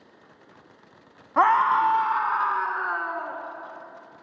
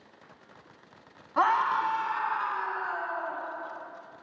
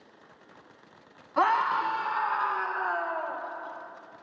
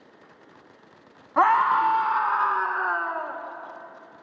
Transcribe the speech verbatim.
(no speech)